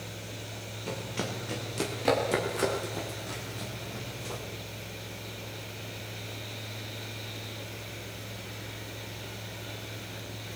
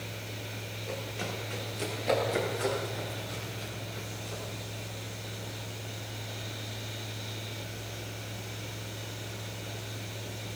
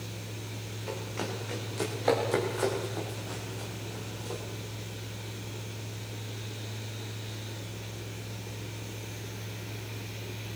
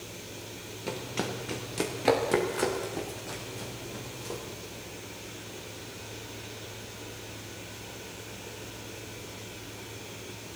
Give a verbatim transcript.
(no speech)